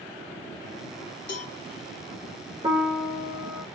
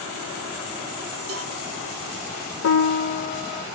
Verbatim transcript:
(no speech)